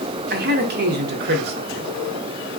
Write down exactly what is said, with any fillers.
I had occasion to criticize